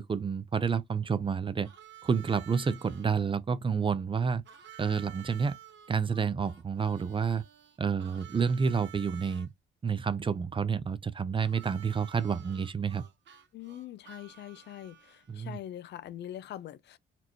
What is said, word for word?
คุณพอได้รับคำชมมาแล้วเนี่ย คุณกลับรู้สึกกดดัน แล้วก็กังวลว่า เอ่อ หลังจากเนี้ย การแสดงออกของเรา หรือว่า เอ่อ เรื่องที่เราไปอยู่ใน ในคำชมของเขาเนี่ย เราจะทำได้ไม่ตามที่เขาคาดหวัง งี้ใช่ไหมครับ? อืม ใช่ ๆ ๆ ใช่อืม เลยค่ะ อันนี้เลยค่ะ เหมือน